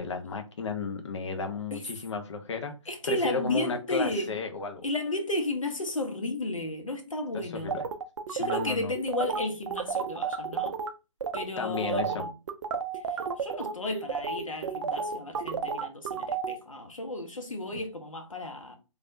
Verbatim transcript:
las máquinas me da Es, muchísima flojera. es que el Prefiero como una ambiente, clase o algo. el ambiente de gimnasio es horrible, no está Es horrible. bueno. Yo No, creo que no, no. depende igual el gimnasio que vayan, ¿no? También eso. Pero yo no estoy para ir al gimnasio a ver gente mirándose en el espejo. No, yo, voy- yo si voy es como más para